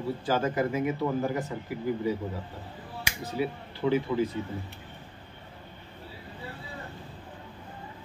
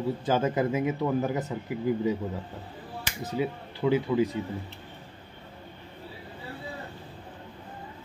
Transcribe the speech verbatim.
ज़्यादा कर देंगे तो अंदर का सर्किट भी ब्रेक हो जाता है, इसलिए थोड़ी थोड़ी सी इतनी।